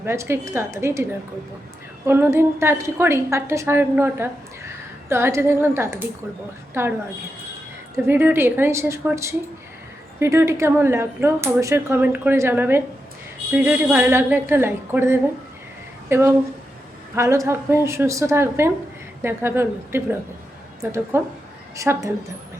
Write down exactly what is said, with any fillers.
আজকে একটু তাড়াতাড়ি ডিনার করবো। অন্যদিন তাড়াতাড়ি করি আটটা সাড়ে নটা, তো আজকে দেখলাম তাড়াতাড়ি করবো তারও আগে। তো ভিডিওটি এখানেই শেষ করছি। ভিডিওটি কেমন লাগলো অবশ্যই কমেন্ট করে জানাবেন। ভিডিওটি ভালো লাগলে একটা লাইক করে দেবেন এবং ভালো থাকবেন, সুস্থ থাকবেন। দেখা হবে অন্য একটি ব্লগে। ততক্ষণ সাবধানে থাকবেন।